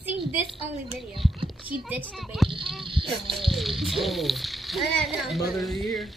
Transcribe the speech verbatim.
seen this only video. She ditched the baby. Oh. No, no, no. Mother of the year.